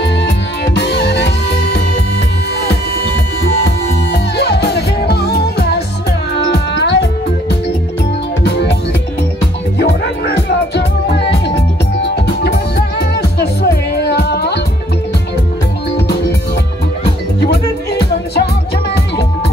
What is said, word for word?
You wouldn't even talk to me.